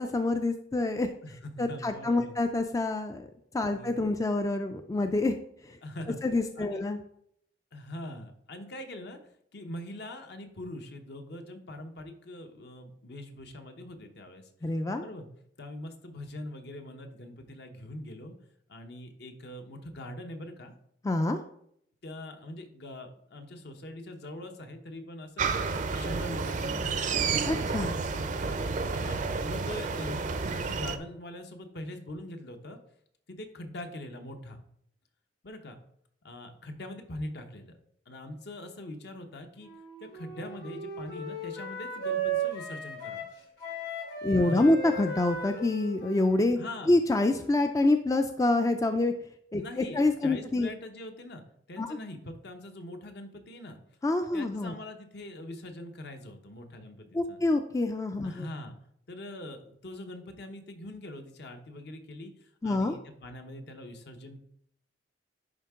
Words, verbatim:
समोर दिसतोय. तर थाटामाटात असा चालतोय तुमच्याबरोबर मध्ये असं दिसतंय आणि मला. हां. आणि काय केलं ना, की महिला आणि पुरुष हे दोघं जण पारंपरिक अ, वेशभूषामध्ये होते त्यावेळेस. अरे वाह! बरोबर. तर आम्ही मस्त भजन वगैरे म्हणत गणपतीला घेऊन गेलो आणि एक अ, मोठं गार्डन आहे बरं का. हां. त्या म्हणजे ग आमच्या सोसायटीच्या जवळच आहे. तरी पण असं शंभर मीटर दूरवर. अच्छा. मग अ, तिथे गार्डनवाल्यांसोबत पहिलेच बोलून घेतलं होतं. तिथे एक खड्डा केलेला मोठा, बरं का. अ, खड्ड्यामध्ये पाणी टाकलेलं आणि आमचं असा विचार होता, की त्या खड्ड्यामध्ये जे पाणी आहे ना, त्याच्यामध्येच गणपतीचं विसर्जन करावं. एवढा मोठा खड्डा होता, की एवढे हां. किती चाळीस फ्लॅट आणि प्लस क ह्याचा म्हणजे नाही, एक्केचाळीस चाळीस गणपती. फ्लॅट जे होते ना, त्यांचं हां. नाही. फक्त आमचा जो मोठा गणपती आहे ना, हां, हां, त्यांचं हां. आम्हाला तिथे विसर्जन करायचं होतं, मोठ्या गणपतीचं. Okay, okay. हां, हां, हां. हां. तर अ, तो जो गणपती आम्ही इथे घेऊन गेलो, तिची आरती वगैरे केली आणि हां. त्या पाण्यामध्ये त्याला विसर्जन